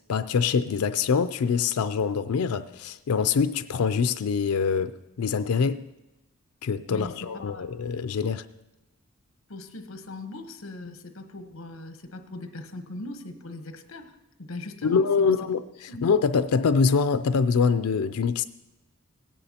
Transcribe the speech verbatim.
Bah, tu achètes des actions, tu laisses l'argent dormir et ensuite tu prends juste les, euh, les intérêts que ton Oui, c'est argent pas euh, génère. pour suivre ça en bourse, euh, c'est pas pour euh, c'est pas pour des personnes comme nous, c'est pour les experts. Ben Non, justement, c'est c'est non, pour non, t'as pas, t'as pas besoin, t'as pas besoin de, d'une